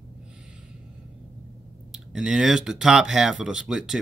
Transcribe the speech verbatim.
And then there's the top half of the split tip